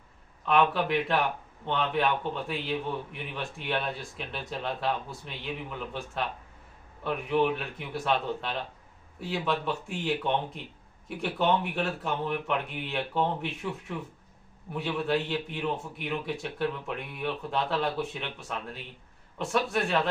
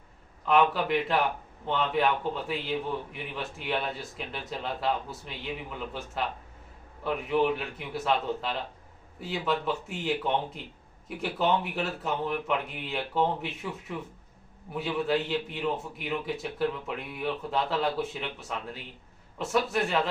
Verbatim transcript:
आपका बेटा वहाँ पे आपको पता ही है वो यूनिवर्सिटी वाला जो स्कैंडल चल रहा था उसमें ये भी मुलव्वस था, और जो लड़कियों के साथ होता रहा। तो ये बदबख्ती है कौम की, क्योंकि कौम भी गलत कामों में पड़ गई हुई है, कौम भी शुफ शुफ मुझे बताइए पीरों फ़कीरों के चक्कर में पड़ी हुई है, और खुदा ताला को शिरक पसंद नहीं है। और सबसे ज़्यादा